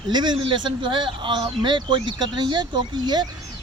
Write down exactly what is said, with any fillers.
living relation जो है आ, में कोई दिक्कत नहीं है, क्योंकि ये